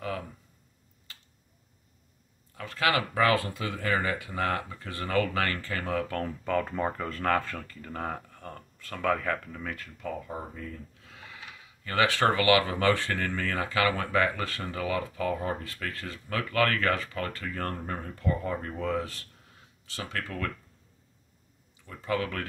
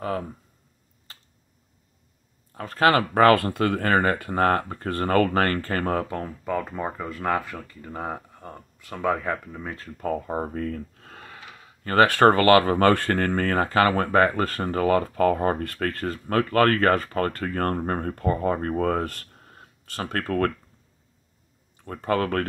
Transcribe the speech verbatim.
Um, I was kind of browsing through the internet tonight because an old name came up on Bob DeMarco's Knife Junkie tonight. Uh, somebody happened to mention Paul Harvey, and you know, that stirred a lot of emotion in me, and I kind of went back listening to a lot of Paul Harvey speeches. A lot of you guys are probably too young to remember who Paul Harvey was. Some people would would probably